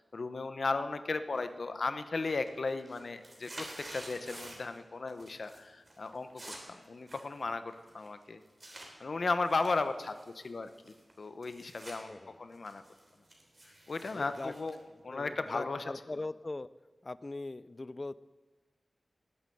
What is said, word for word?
রুমে উনি আরো অনেকেরে পড়াইতো। আমি খালি একলাই মানে যে প্রত্যেকটা ব্যাচের মধ্যে আমি কোনায় বইসা আ অঙ্ক করতাম। উনি কখনো মানা করত না আমাকে। মানে উনি আমার বাবার আবার ছাত্র ছিল আরকি। তো ওই হিসাবে আমি কখনোই মানা করত না। ওইটা তো না যাক তবুও উনার একটা যাক ভালোবাসা ছিল। তারপরেও তো আপনি দুর্বোধ